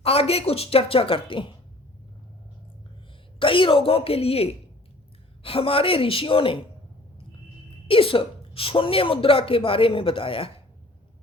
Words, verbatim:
आगे कुछ चर्चा करते हैं। कई रोगों के लिए हमारे ऋषियों ने इस शून्य मुद्रा के बारे में बताया है।